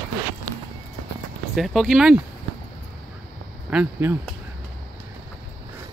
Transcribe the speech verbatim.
Is that Pokemon? I don't know.